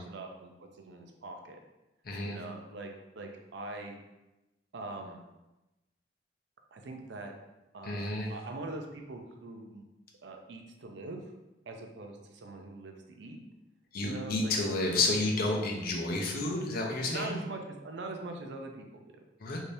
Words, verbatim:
it up and puts it in his pocket, you Mhm. know? Like like, I, um I think that, um, I Mhm. I'm one of those people who, uh, eats to live as opposed to someone who lives to eat, you You know? eat Like to live, so you don't enjoy food? Is that what you're Not saying? as much as uh, not as much as other people do. Really?